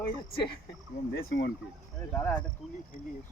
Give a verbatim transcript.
হয়ে যাচ্ছে এবং দে সুমনকে দাদা একটা তুলি খেলি